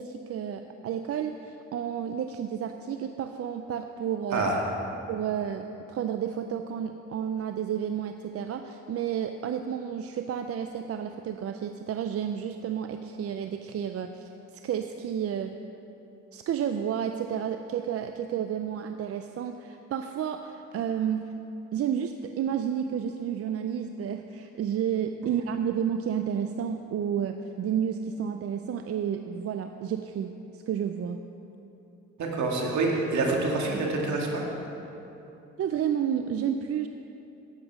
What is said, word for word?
Articles, heu, à l'école, on écrit des articles, parfois on part pour, heu, pour, heu, prendre des photos quand on a des événements et cetera. Mais honnêtement, je suis pas intéressée par la photographie et cetera. J'aime justement écrire et décrire, heu, ce que ce qui, heu, ce que je vois et cetera, quelques quelques événements intéressants. Parfois, hem, j'aime juste imaginer que je suis une journaliste, heu, je il y a un événement qui est intéressant ou, heu, des news qui sont intéressants et voilà, j'écris ce que je vois. D'accord, c'est oui et la photographie ne t'intéresse pas? Pas vraiment, j'aime plus